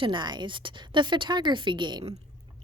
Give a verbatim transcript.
revolutionized the photography game.